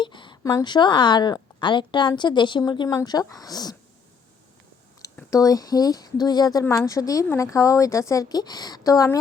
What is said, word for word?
মাংস আর আরেকটা আনছে দেশি মুরগির মাংস। তো এই দুই জাতের মাংস দিয়ে মানে খাওয়া হইতাছে আর কি। তো আমি